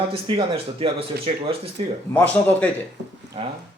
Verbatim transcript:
Ti stiga nešto, ti ako si očekuješ ti stiga. Мощното откај ти? А?